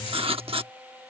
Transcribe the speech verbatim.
(no speech)